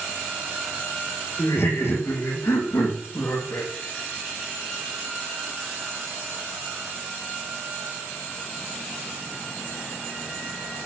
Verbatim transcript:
(no speech)